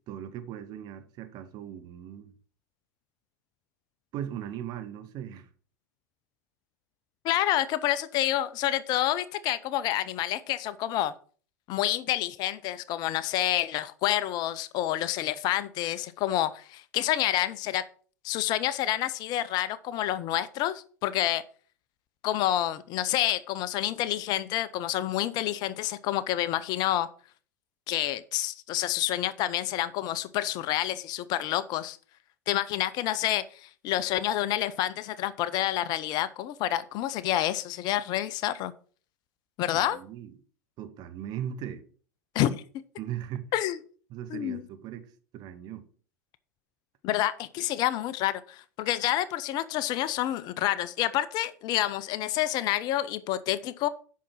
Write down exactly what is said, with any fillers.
todo lo que puede soñar, si acaso un, pues un animal, no sé. Claro, es que por eso te digo, sobre todo, viste que hay como que animales que son como muy inteligentes, como no sé, los cuervos o los elefantes, es como, ¿qué soñarán? ¿Será, sus sueños serán así de raros como los nuestros? Porque como, no sé, como son inteligentes, como son muy inteligentes, es como que me imagino que, tss, o sea, sus sueños también serán como súper surreales y súper locos. ¿Te imaginas que, no sé, los sueños de un elefante se transporten a la realidad? ¿Cómo fuera? ¿Cómo sería eso? Sería re bizarro, ¿verdad? Sí, totalmente. O sea, sería súper extraño. ¿Verdad? Es que sería muy raro, porque ya de por sí nuestros sueños son raros. Y aparte, digamos, en ese escenario hipotético,